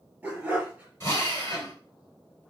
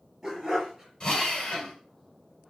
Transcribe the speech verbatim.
(no speech)